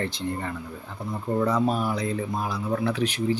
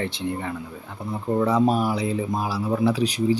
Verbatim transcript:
കാഴ്ചയാണ് കാണുന്നത്. അപ്പോൾ നമുക്ക് ഇവിടെ മാളയിൽ, മാള എന്ന് പറഞ്ഞാൽ തൃശ്ശൂർ